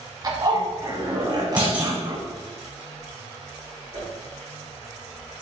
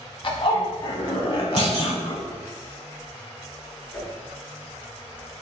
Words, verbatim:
(no speech)